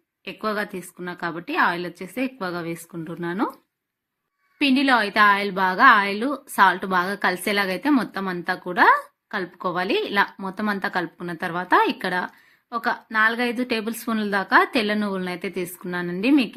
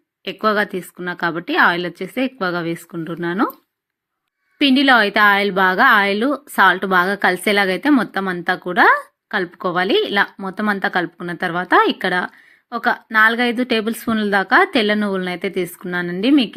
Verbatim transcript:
ఎక్కువగా తీసుకున్నా కాబట్టి ఆయిల్ వచ్చేసి ఎక్కువగా వేసుకుంటున్నాను. పిండిలో అయితే ఆయిల్ బాగా ఆయిల్ సాల్ట్ బాగా కలిసేలాగైతే మొత్తం అంతా కూడా కలుపుకోవాలి. ఇలా మొత్తం అంతా కలుపుకున్న తర్వాత ఇక్కడ ఒక నాలుగైదు టేబుల్ స్పూన్ల దాకా తెల్ల నువ్వులను అయితే తీసుకున్నానండి. మీకు